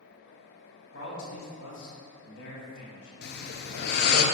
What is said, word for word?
Routes ist was, der Mensch.